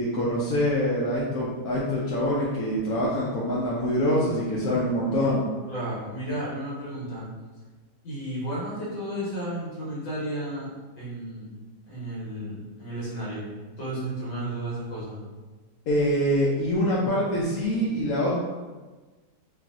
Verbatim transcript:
Y conocer a estos, a estos chabones que trabajan con bandas muy grosas y que saben un montón. Mira, una pregunta. ¿Y vos armaste toda esa instrumentaria en, en el, en el escenario? Todos esos instrumentos, todas esas cosas. Eh, y una parte sí y la otra